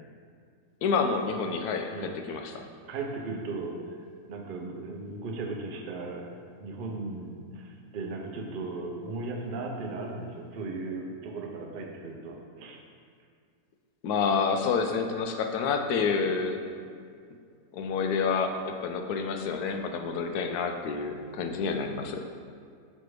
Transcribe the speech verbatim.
今も日本に、はい、帰ってきました。帰ってくると、なんかごちゃごちゃした日本で、なんかちょっと思い出すなっていうのあるんでしょ、そういうところから帰ってくると。まあ、そうですね、楽しかったなっていう思い出はやっぱ残りますよね。また戻りたいなっていう感じにはなります。